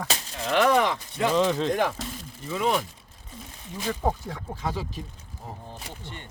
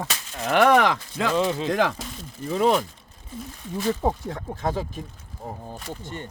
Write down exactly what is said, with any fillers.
아, 야, 대장. 이거는 육에 꼭지야, 꼭 다섯 긴. 어, 꼭지.